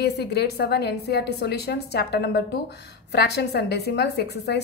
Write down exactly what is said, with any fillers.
B S c Grade seven N C E R T Solutions, Chapter number two, Fractions and Decimals, Exercise